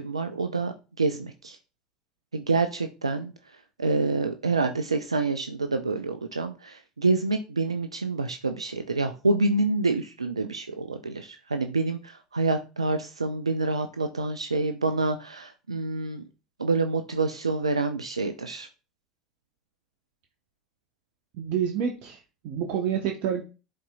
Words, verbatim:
var, o da gezmek. Ve gerçekten, eee, herhâlde seksen yaşında da böyle olacağım. Gezmek benim için başka bir şeydir. Ya, hobinin de üstünde bir şey olabilir. Hani, benim hayat tarzım, beni rahatlatan şey, bana, ımm, böyle motivasyon veren bir şeydir. Gezmek, bu konuya tekrar